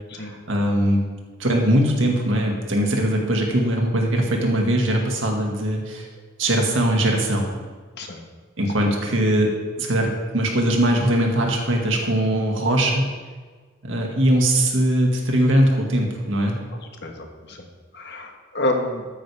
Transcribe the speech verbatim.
hum, durante muito tempo, não é? Tenho a certeza que depois aquilo era uma coisa que era feita uma vez e era passada de de geração em geração. Enquanto que, se calhar, umas coisas mais rudimentares feitas com rocha, ah, iam-se deteriorando com o tempo, não é? Com certeza, sim. Hum